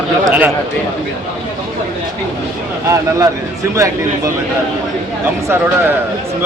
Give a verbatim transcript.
நல்லா இருக்கு. சிம்பு ஆக்டிங் ரொம்ப பெட்டரா இருக்கு. கமல் சாரோட